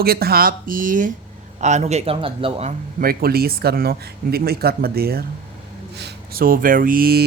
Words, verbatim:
Get happy. Ano gay karong adlaw ang Merkulis karon no. Hindi mo ikat mader. So very